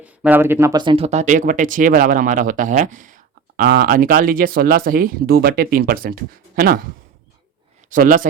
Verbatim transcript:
बराबर कितना परसेंट होता है, तो एक बटे छः बराबर हमारा होता है, आ, निकाल लीजिए सोलह सही दो बटे तीन परसेंट, है ना, सोलह सही